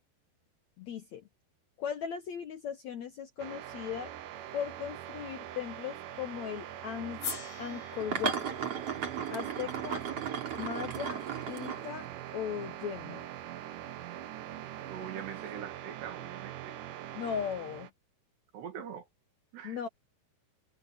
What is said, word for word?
Dice, ¿cuál de las civilizaciones es conocida por construir templos como el Angkor Wat? ¿Azteca, Maya, Inca o Yermo? Obviamente el azteca, obviamente. No. ¿Cómo que no? No.